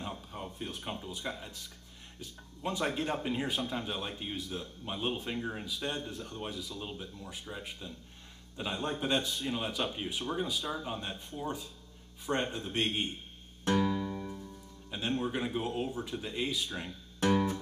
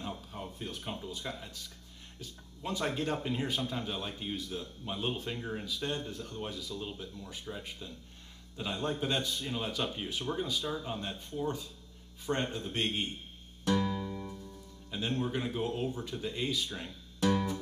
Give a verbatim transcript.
how, how it feels comfortable. It's, got, it's, it's once I get up in here, sometimes I like to use the my little finger instead, otherwise it's a little bit more stretched than than I like, but that's, you know, that's up to you. So we're going to start on that fourth fret of the big E, and then we're going to go over to the A string,